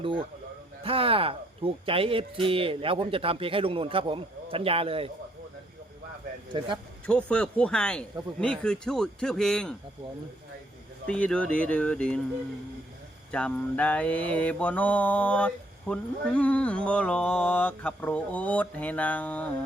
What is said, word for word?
ดูถ้าถูกใจ เอฟ ซี แล้วผมจะทำเพลงให้ลุงนนท์ครับผมสัญญาเลยเชิญครับโชเฟอร์ผู้ให้นี่คือชื่อชื่อเพลงครับผมตีดูดีดูดินจำได้บ่นอคุณบ่รอขับรถให้นั่ง